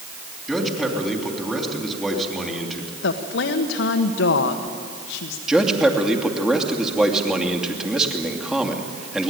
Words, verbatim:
Judge Pepperly put the rest of his wife's money into the Flanton dog. She's Judge Pepperly put the rest of his wife's money into Temiskaming Common and